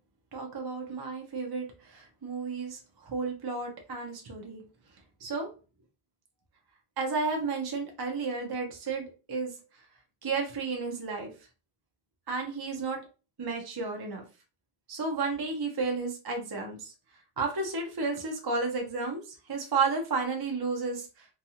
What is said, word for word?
talk about my favorite movies, whole plot, and story. So, as I have mentioned earlier, that Sid is carefree in his life and he is not mature enough. So, one day he failed his exams. After Sid fails his college exams, his father finally loses